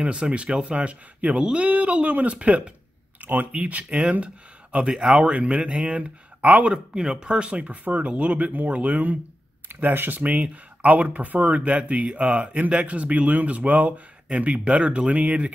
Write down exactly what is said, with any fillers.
in a semi-skeletonized, you have a little luminous pip on each end of the hour and minute hand. I would have, you know, personally preferred a little bit more lume. That's just me. I would have preferred that the uh, indexes be lumed as well and be better delineated,